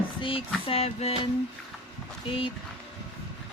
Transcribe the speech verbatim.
six, seven, eight,